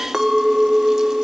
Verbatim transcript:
(no speech)